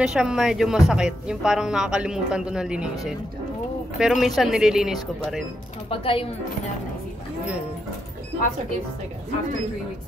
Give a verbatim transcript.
Siya medyo masakit, yung parang nakakalimutan ko na linisin. Oh, pero minsan nililinis ko pa rin. Oh, pagka yung naisip. Hmm. After, after three weeks.